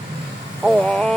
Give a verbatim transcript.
Oh.